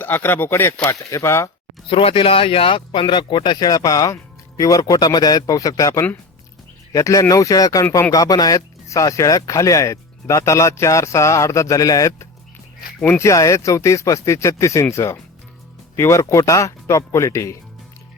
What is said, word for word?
अकरा बोकड एक पाट. हे पहा सुरुवातीला या पंधरा कोटा शेळ्या पहा प्युअर कोटामध्ये आहेत, पाहू शकता आपण. यातल्या नऊ शेळ्या कन्फर्म गाभण आहेत, सहा शेळ्या खाली आहेत. दाताला चार सहा आठ दात झालेले आहेत. उंची आहे चौतीस पस्तीस छत्तीस inch. Pure Kota top quality.